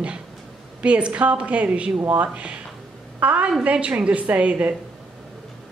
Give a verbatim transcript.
be as complicated as you want. I'm venturing to say that